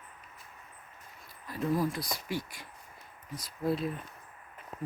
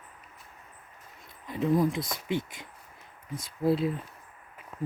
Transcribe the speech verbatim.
I don't want to speak and spoil your